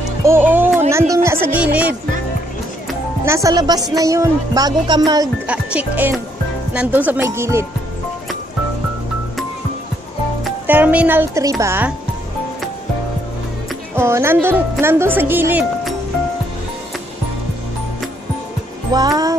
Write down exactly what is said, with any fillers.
Oo, nandun nga sa gilid. Nasa labas na yun. Bago ka mag-check-in. Uh, nandun sa may gilid. Terminal three ba? Oh, nandun, nandun sa gilid. Wow!